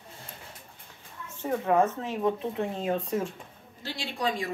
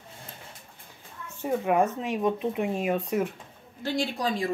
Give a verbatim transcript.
Сыр разный. Вот тут у нее сыр. Да не рекламирую.